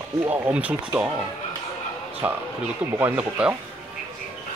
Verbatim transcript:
우와 엄청 크다. 자 그리고 또 뭐가 있나 볼까요?